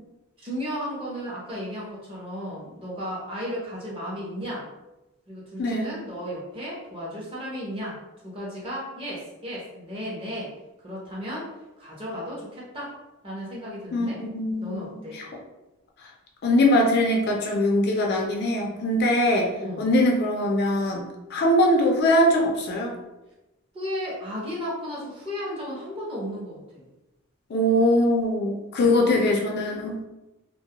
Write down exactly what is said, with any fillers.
중요한 거는 아까 얘기한 것처럼 너가 아이를 가질 마음이 있냐, 그리고 둘째는 네. 너 옆에 도와줄 사람이 있냐. 두 가지가 yes, yes, 네, 네. 그렇다면 가져가도 좋겠다라는 생각이 드는데 음. 너는 어때? 언니 말 들으니까 좀 용기가 나긴 해요. 근데 어. 언니는 그러면 한 번도 후회한 적 없어요? 후회, 아기 낳고 나서 후회한 적은 한 번도 없는 것 같아. 오, 그거 되게 저는